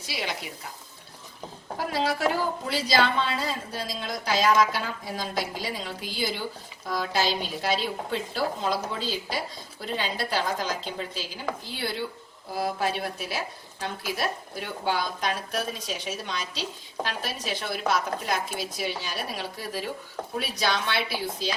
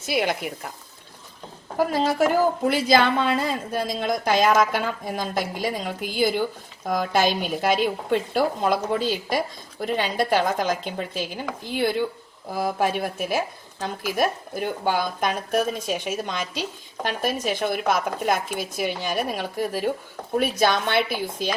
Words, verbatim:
വെച്ച് ഇളക്കിയെടുക്കാം. അപ്പം നിങ്ങൾക്കൊരു പുളി ജാമാണ് നിങ്ങൾ തയ്യാറാക്കണം എന്നുണ്ടെങ്കിൽ നിങ്ങൾക്ക് ഈ ഒരു ടൈമിൽ കാര്യം ഉപ്പിട്ടു മുളക് പൊടി ഇട്ട് ഒരു രണ്ട് തിള തിളയ്ക്കുമ്പോഴത്തേക്കിനും ഈ ഒരു പരുവത്തിൽ നമുക്കിത് ഒരു തണുത്തതിന് ശേഷം ഇത് മാറ്റി തണുത്തതിന് ശേഷം ഒരു പാത്രത്തിലാക്കി വെച്ച് കഴിഞ്ഞാൽ നിങ്ങൾക്ക് ഇതൊരു പുളി ജാമായിട്ട് യൂസ് ചെയ്യാൻ